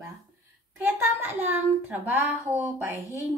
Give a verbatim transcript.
Ba? Kaya tama lang, trabaho, pahinga,